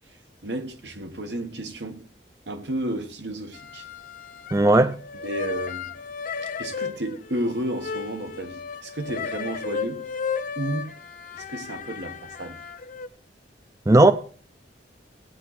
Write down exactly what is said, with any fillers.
Mec, je me posais une question un peu euh, philosophique. Ouais. Mais euh, est-ce que tu es heureux en ce moment dans ta vie? Est-ce que tu es vraiment joyeux? Ou est-ce que c'est un peu de la façade? Non?